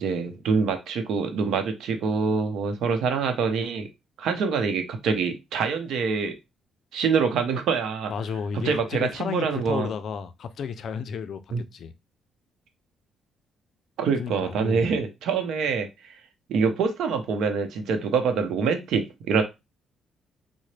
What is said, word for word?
이제 눈 맞추고, 눈 마주치고, 뭐 서로 사랑하더니, 한순간에 이게 갑자기 자연재해 신으로 가는 거야. 맞아. 이게 갑자기 막 갑자기 배가 사랑이 침몰하는 거. 불타오르다가 갑자기 자연재해로 바뀌었지. 그러니까 그러니까, 어, 나는 처음에 이거 포스터만 보면은 진짜 누가 봐도 로맨틱, 이런